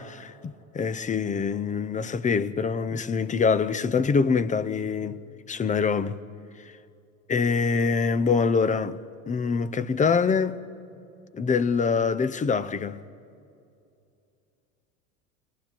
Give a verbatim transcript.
Eh sì, mhmm, la sapevo, però mi son dimenticato. Ho visto tanti documentari su Nairobi. Ehm, boh, allora, mhmm, capitale del del Sudafrica.